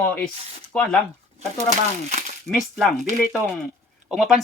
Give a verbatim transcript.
is kuan lang, katura bang mist lang, dili tong ug mapansin